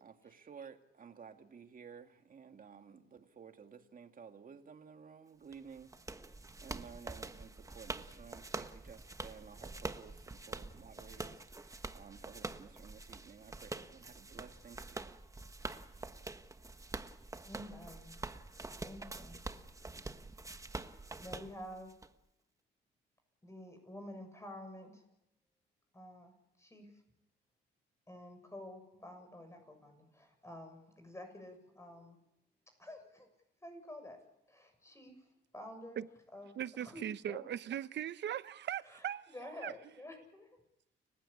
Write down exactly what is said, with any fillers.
uh, for short, I'm glad to be here, and um, looking forward to listening to all the wisdom in the room, gleaning and learning and supporting this room. Thank you, Jessica, and all her co-hosts and co-moderators um, for hosting this room this evening. I pray everyone had a blessed Thanksgiving. Amen. Thank you. Then we have the Woman Empowerment uh, Chief and co-founder, or not co-founder, um, executive, um, how do you call that? Chief founder of... It's just Keisha. It's just Keisha. Go ahead.